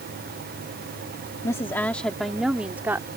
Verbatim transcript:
Missus Ashe had by no means got